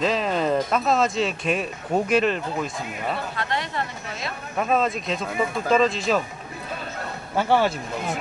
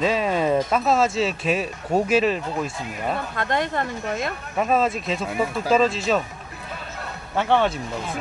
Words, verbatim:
네, 땅강아지의 개, 고개를 보고 있습니다. 바다에 사는 거예요? 땅강아지 계속 뚝뚝 떨어지죠? 땅강아지입니다.